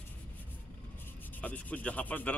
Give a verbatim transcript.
अब इसको जहाँ पर